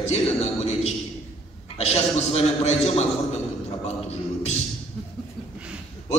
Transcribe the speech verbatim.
Отдельно на огуречки. А сейчас мы с вами пройдем, оформим контрабанду живописи.